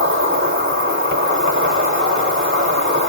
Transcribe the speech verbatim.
(no speech)